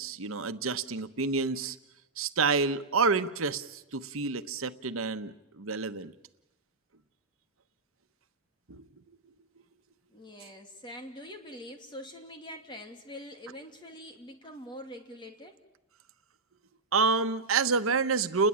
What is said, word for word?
you know, adjusting opinions, style, or interests to feel accepted and relevant. Yes, and do you believe social media trends will eventually become more regulated? Um, as awareness grows,